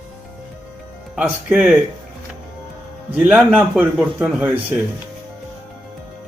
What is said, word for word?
আজকে জেলার নাম পরিবর্তন হয়েছে।